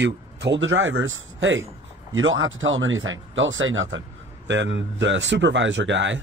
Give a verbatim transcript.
You told the drivers, hey, you don't have to tell them anything. Don't say nothing. Then the supervisor guy